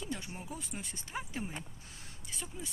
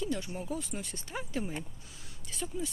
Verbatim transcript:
šiuolaikinio žmogaus nusistatymai tiesiog nusistatymai.